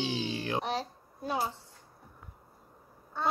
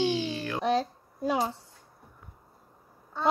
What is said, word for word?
Uh, nose.